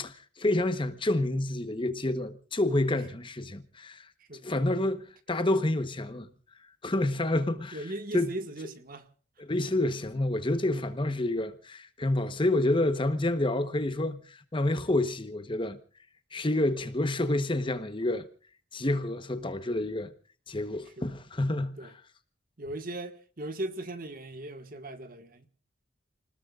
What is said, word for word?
非常想证明自己的一个阶段，就会干成事情。反倒说大家都很有钱了，大家都意意思意思就行了，意思就行了。我觉得这个反倒是一个非常不好。所以我觉得咱们今天聊，可以说漫威后期，我觉得是一个挺多社会现象的一个集合所导致的一个结果。对，有一些有一些自身的原因，也有一些外在的原因。